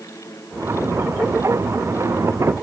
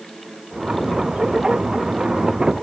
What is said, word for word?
(no speech)